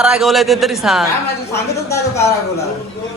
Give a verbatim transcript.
रागवलाय ते तरी सांग. सांगतच नाही तो का रागवला.